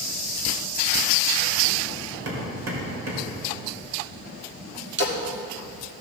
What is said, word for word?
(no speech)